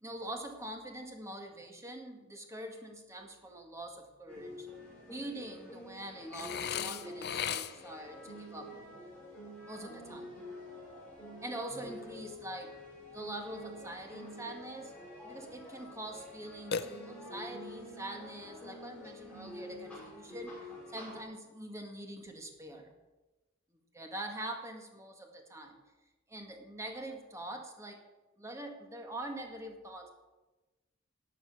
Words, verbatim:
You know, loss of confidence and motivation, discouragement stems from a loss of courage, leading to waning of confidence and desire to give up most of the time. And also increase like the level of anxiety and sadness because it can cause feelings to anxiety, sadness, like what I mentioned earlier, the confusion, sometimes even leading to despair. Okay, that happens most of the time. And negative thoughts, like like, there are negative thoughts